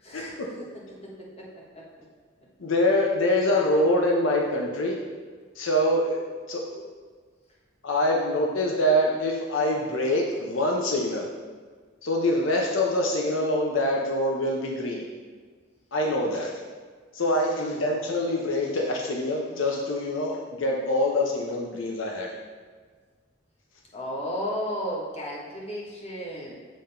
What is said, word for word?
There, there's a road in my country. So, so I've noticed that if I break one signal, so the rest of the signal on that road will be green. I know that. So I intentionally break that signal just to, you know, get all the signal greens I had. Oh, calculation.